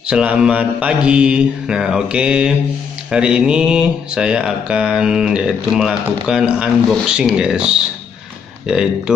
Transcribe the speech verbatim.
Selamat pagi. Nah, oke. Okay. Hari ini saya akan yaitu melakukan unboxing, guys. Yaitu